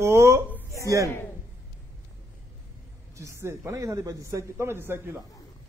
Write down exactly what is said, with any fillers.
au ciel. Tu sais, pendant qu'ils sont des petits cercles, comme des cercles là.